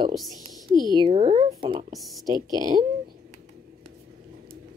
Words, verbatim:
goes here, if I'm not mistaken.